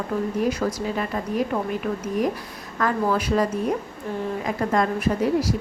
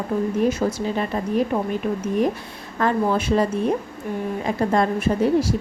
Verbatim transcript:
পটল দিয়ে, সজনে ডাঁটা দিয়ে, টমেটো দিয়ে আর মশলা দিয়ে একটা দারুণ স্বাদের রেসিপি